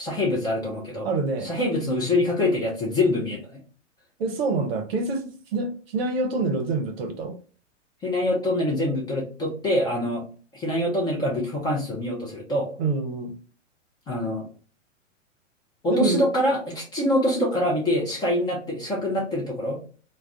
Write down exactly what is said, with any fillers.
遮蔽物あると思うけど、あるね。遮蔽物の後ろに隠れてるやつ全部見えるのね。え、そうなんだ。建設、避難用トンネルを全部取ると避難用トンネル全部取れ取って、あの、避難用トンネルから武器保管室を見ようとすると、うん、あの、落とし戸から、キッチンの落とし戸から見て視界になって、視覚になってるところ